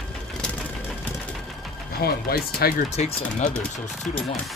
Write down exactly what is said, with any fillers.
Oh, and Weiss Tiger takes another, so it's two to one.